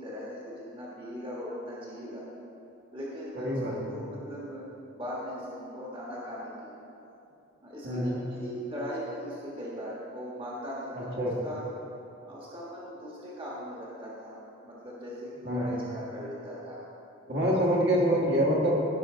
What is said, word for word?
तरह है तो जितना पिएगा वो उतना जिएगा। लेकिन सही उसकी बात है। तो मतलब बात नहीं सही, बहुत आनाकानी थी। इसके लिए हम्म। मेरी लड़ाई भी हुई उससे कई बार, वो मानता नहीं था। अच्छा। उसका उसका मन दूसरे कामों में लगता था, मतलब जैसे कि वो हाँ। पैसे का कर लेता था। हाँ, समझ गया समझ गया मतलब